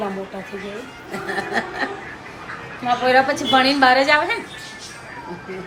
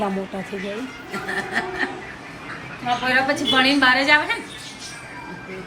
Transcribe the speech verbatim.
મોટા થઈ જાય. માં પોયરા પછી ભણીને બહાર જ આવે ને.